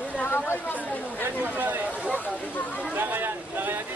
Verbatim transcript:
Lagayan, lagayan.